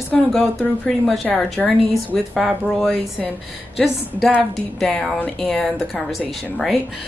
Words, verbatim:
Just going to go through pretty much our journeys with fibroids and just dive deep down in the conversation, right?